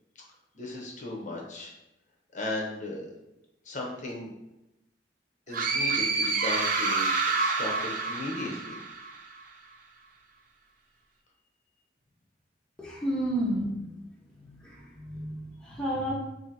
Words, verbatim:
this is too much, and uh, something is needed to be done to stop it immediately. Hmm.